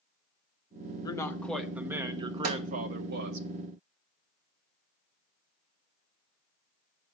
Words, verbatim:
You're not quite the man your grandfather was.